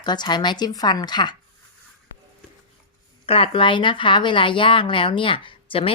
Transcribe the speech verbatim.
ก็ใช้ไม้จิ้มฟันค่ะกลัดไว้นะคะเวลาย่างแล้วเนี่ยจะไม่